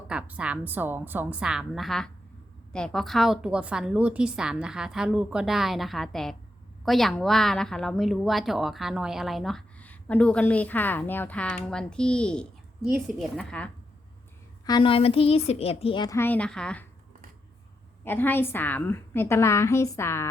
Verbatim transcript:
กับสามสองสองสามนะคะแต่ก็เข้าตัวฟันรูดที่สามนะคะถ้ารูดก็ได้นะคะแต่ก็อย่างว่านะคะเราไม่รู้ว่าจะออกฮานอยอะไรเนาะมาดูกันเลยค่ะแนวทางวันที่ยี่สิบเอ็ดนะคะฮานอยวันที่ยี่สิบเอ็ดที่แอดให้นะคะแอดให้สามในตารางให้สาม